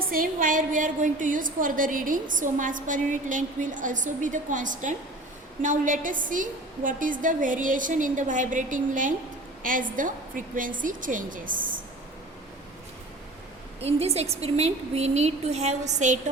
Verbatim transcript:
same wire we are going to use for the reading, so mass per unit length will also be the constant. Now let us see what is the variation in the vibrating length as the frequency changes. In this experiment we need to have a set of